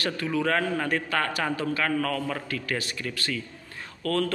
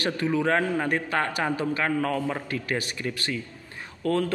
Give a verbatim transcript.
seduluran nanti tak cantumkan nomor di deskripsi. Untuk